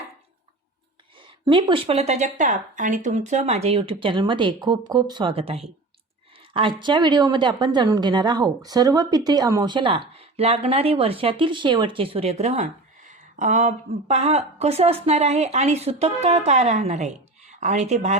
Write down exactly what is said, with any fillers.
मी पुष्पलता जगताप आणि तुमचं माझ्या यूट्यूब चॅनलमध्ये खूप खूप स्वागत आहे। आजच्या व्हिडिओमध्ये आपण जाणून घेणार आहोत सर्व पितृ अमावस्येला लागणारे वर्षातील शेवटचे सूर्यग्रहण पहा कसं असणार आहे आणि सूतक काळ काय राहणार आहे आणि ते भार